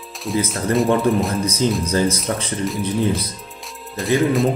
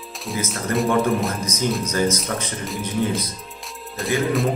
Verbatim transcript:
وبيستخدموا برضو المهندسين زي الستراكشرال انجينيرز. ده غير ان